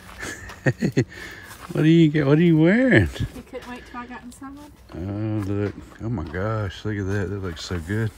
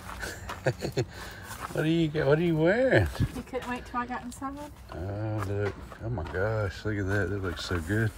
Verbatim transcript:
What are you What are you wearing? You couldn't wait till I got inside. Oh look! Oh my gosh! Look at that! That looks so good.